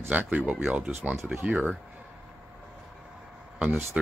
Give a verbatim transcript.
exactly what we all just wanted to hear on this